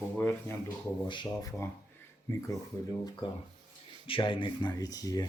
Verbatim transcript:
поверхня, духова шафа, мікрохвильовка, чайник навіть є.